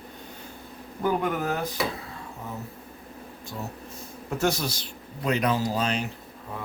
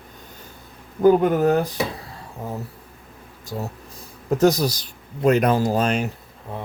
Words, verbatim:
A little bit of this. Um, so, but this is way down the line.